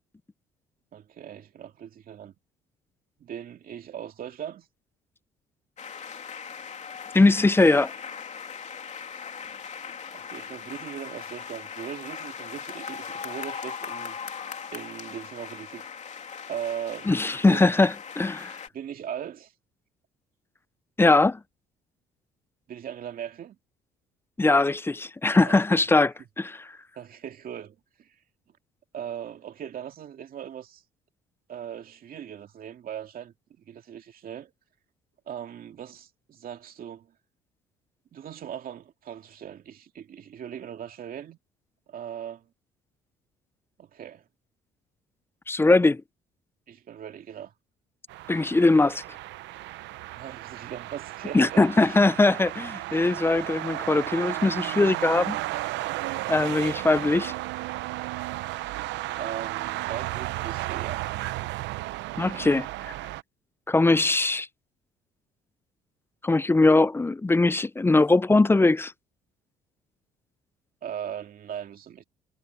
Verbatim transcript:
Okay, ich bin auch Politikerin. Bin ich aus Deutschland? Ziemlich sicher, ja. Okay, ich bin Politikerin aus Deutschland. Woher wissen Sie schon richtig? Ich, ich, ich bin sehr schlecht in, in dem Thema Politik. Äh, bin ich alt? Ja, Bin ich Angela Merkel? ja, richtig. Stark. Okay, cool. Äh, okay, dann lass uns jetzt mal irgendwas äh, Schwierigeres nehmen, weil anscheinend geht das hier richtig schnell. Ähm, was sagst du? Du kannst schon am Anfang Fragen zu stellen. Ich, ich, ich überlege mir nur ganz schnell wen. Äh, okay, Bist du ready? ich bin ready, genau. Bin ich Elon Musk? Ah, das ist wieder was. Ich war direkt mein Call. Okay, du willst ein bisschen schwieriger haben. Ähm, bin ich weiblich? Ähm, weiblich bist du, ja. Okay. Komme ich, komme ich irgendwie, au- bin ich in Europa unterwegs? Äh, nein, bist du nicht.